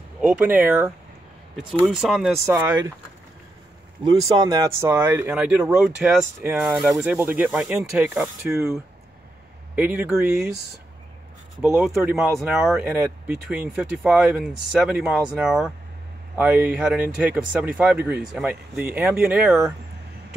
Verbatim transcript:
open air. It's loose on this side, loose on that side, and I did a road test and I was able to get my intake up to eighty degrees, below thirty miles an hour, and at between fifty-five and seventy miles an hour I had an intake of seventy-five degrees, and my the ambient air